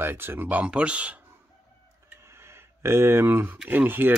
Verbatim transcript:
lights and bumpers. Um, in here